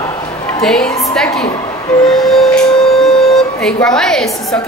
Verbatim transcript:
Tem esse daqui. É igual a esse, só que